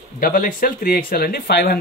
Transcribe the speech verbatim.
double XL three XL అండి five hundred